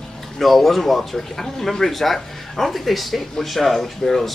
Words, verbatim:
No, it wasn't Wild Turkey. I don't remember exact. I don't think they state which uh, which barrels